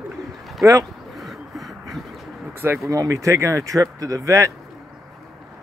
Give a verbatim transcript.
Well, looks like we're going to be taking a trip to the vet.